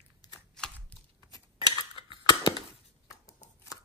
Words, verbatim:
(no speech)